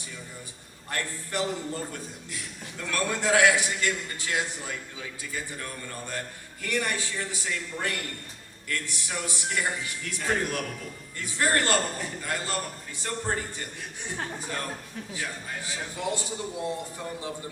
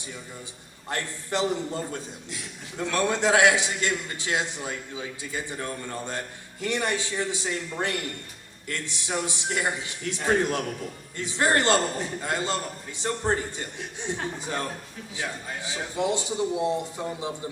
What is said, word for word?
see how it goes. I fell in love with him. The moment that I actually gave him a chance to like, like to get to know him and all that, he and I share the same brain. It's so scary. He's pretty lovable. He's very lovable, and I love him. He's so pretty too. So, yeah. I, I so balls to the wall, fell in love with him.